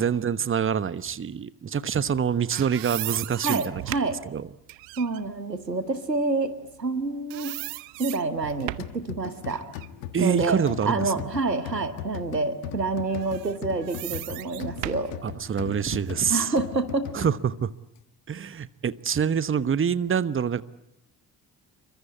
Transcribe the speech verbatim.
全然つながらないし、めちゃくちゃその道のりが難しいみたいな聞くんですけど。はい、そうなんです。私さんねんぐらい前に行ってきました。えー、行かれたことあるんですか？はいはい。なんでプランニングお手伝いできると思いますよ。あ、それは嬉しいです。え、ちなみにそのグリーンランドの中